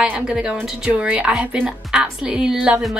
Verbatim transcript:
I'm gonna go on to jewellery. I have been absolutely loving my